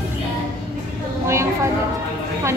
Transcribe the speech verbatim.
Mau yang fun, fun